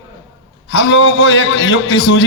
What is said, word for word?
हम लोगों को एक युक्ति सूझी।